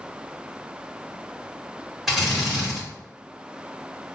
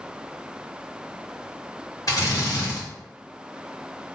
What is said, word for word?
(no speech)